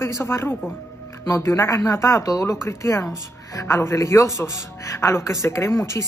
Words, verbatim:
hizo Farruko? Nos dio una carnatada a todos los cristianos, a los religiosos, a los que se creen muchísimo.